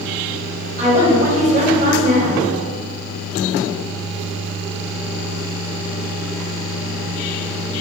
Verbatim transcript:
I wonder what he's done about now.